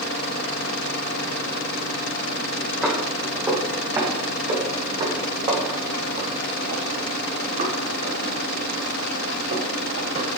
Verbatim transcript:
(no speech)